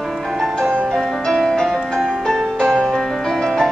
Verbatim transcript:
(no speech)